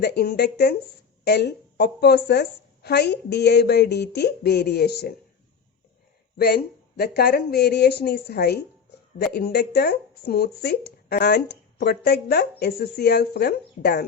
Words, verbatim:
the inductance L opposes high di by dt variation. When the current variation is high, the inductor smooths it and protects the S C R from damage.